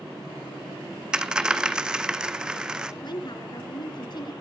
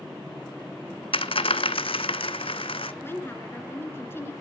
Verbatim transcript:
When, however, women continue